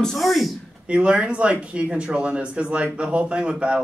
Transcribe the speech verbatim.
I'm sorry. He learns like key control in this because like the whole thing with battle